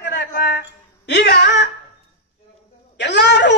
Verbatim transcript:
ಈಗ ಎಲ್ಲಾರು